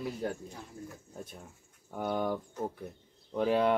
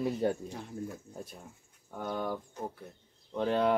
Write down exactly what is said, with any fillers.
मिल जाती है? हाँ मिल जाती है। अच्छा आ, ओके। और